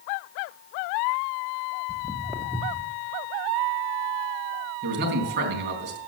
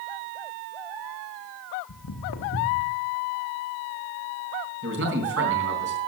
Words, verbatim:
There was nothing threatening about this